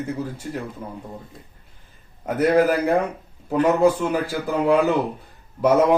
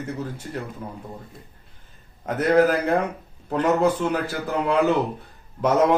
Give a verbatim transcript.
వీటి గురించి చెబుతున్నాం అంతవరకు. అదేవిధంగా పునర్వసు నక్షత్రం వాళ్ళు బలవంత